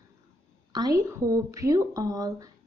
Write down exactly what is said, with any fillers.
I hope you all